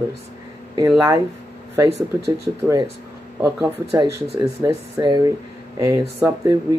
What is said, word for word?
in life, facing potential threats or confrontations is necessary and something we